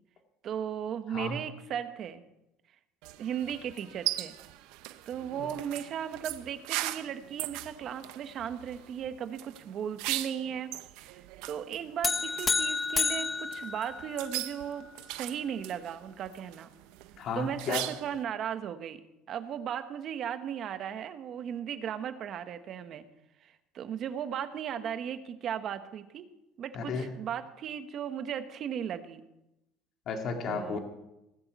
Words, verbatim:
तो हाँ, मेरे एक हाँ। सर थे, हिंदी के टीचर थे। तो वो हमेशा मतलब देखते थे ये लड़की हमेशा क्लास में शांत रहती है, कभी कुछ बोलती नहीं है। तो एक बार किसी चीज़ के लिए कुछ बात हुई और मुझे वो सही नहीं लगा उनका कहना। तो मैं हाँ, क्या? सर से थोड़ा नाराज़ हो गई। अब वो बात मुझे याद नहीं आ रहा है, वो हिंदी ग्रामर पढ़ा रहे थे हमें। तो मुझे वो बात नहीं याद आ रही है कि क्या बात हुई थी, बट अरे! कुछ बात थी जो मुझे अच्छी नहीं लगी। ऐसा क्या हुआ? तो